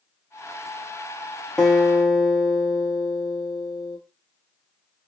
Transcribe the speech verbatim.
(no speech)